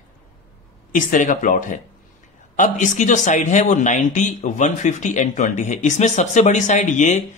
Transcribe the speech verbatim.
इस तरह का प्लॉट है। अब इसकी जो साइड है वो ninety, one fifty and twenty है। इसमें सबसे बड़ी साइड ये